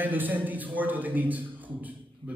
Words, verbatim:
Een docent iets hoort wat ik niet goed